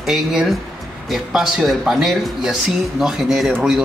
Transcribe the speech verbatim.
en el espacio del panel y así no genere ruido